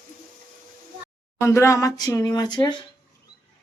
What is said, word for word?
বন্ধুরা, আমার চিংড়ি মাছের